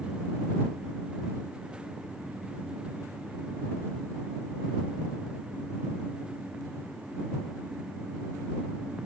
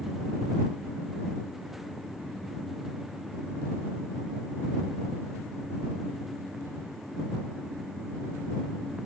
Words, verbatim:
(no speech)